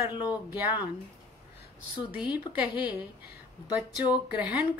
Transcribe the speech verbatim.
कर लो ज्ञान। सुदीप कहे बच्चों ग्रहण